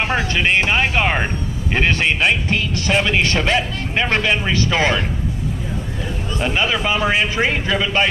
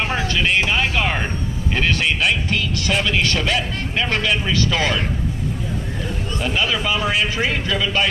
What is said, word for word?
Today Nygaard. It is a nineteen seventy Chevette, never been restored. Another bummer entry driven by